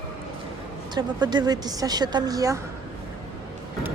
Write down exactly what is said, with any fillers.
Треба подивитися, що там є.